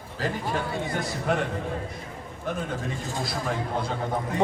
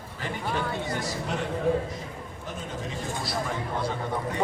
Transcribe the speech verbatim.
Beni kendi izle siper ediyor. Ben öyle bir iki kurşunla yıkılacak adam değilim.